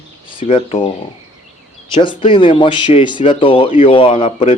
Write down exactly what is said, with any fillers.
святого. Частини мощей святого Іоанна